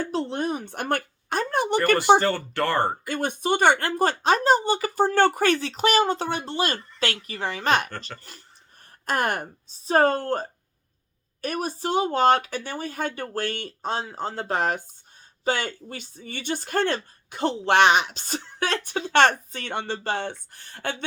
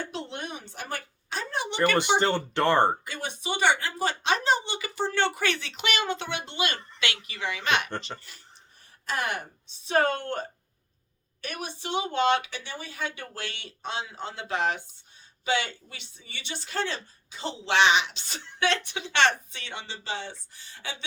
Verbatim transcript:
balloons. I'm like, I'm not looking for... It was for... still dark. It was still dark. I'm going, I'm not looking for no crazy clown with a red balloon. Thank you very much. um, so, it was still a walk, and then we had to wait on, on the bus. But we, you just kind of collapse into that seat on the bus. And then